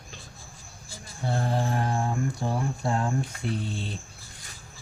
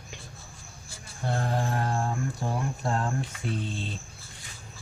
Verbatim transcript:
สามสองสามสี่